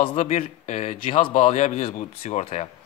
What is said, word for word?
fazla bir e, cihaz bağlayabiliriz bu sigortaya.